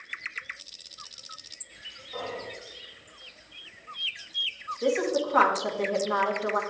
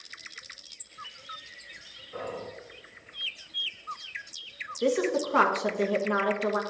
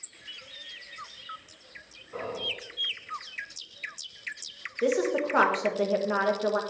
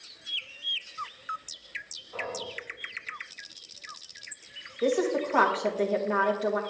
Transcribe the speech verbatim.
This is the crux of the hypnotic